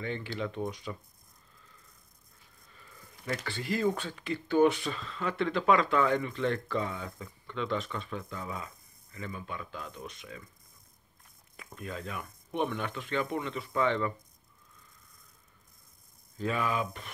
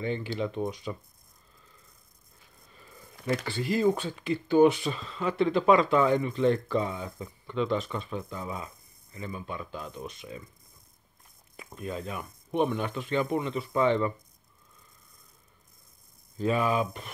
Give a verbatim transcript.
lenkillä tuossa. Leikkasin hiuksetkin tuossa. Ajattelin, että partaa en nyt leikkaa, että katsotaan, kasvatetaan vähän enemmän partaa tuossa. Ja, ja huomenna olisi tosiaan punnetuspäivä. Ja